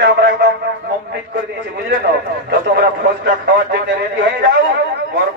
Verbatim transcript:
আমরা একদম কমপ্লিট করে দিয়েছি, বুঝলে তো? তো তোমরা ভোজটা খাওয়ার জন্য রেডি হয়ে যাও।